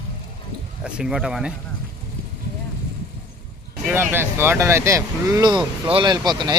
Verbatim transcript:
సింగోట అని చూడండి friends. Water అయితే ఫుల్ ఫ్లోలో వెళ్ళిపోతున్నాయి.